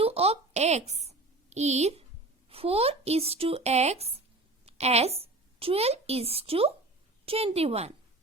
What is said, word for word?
of x if four is to x as twelve is to twenty-one.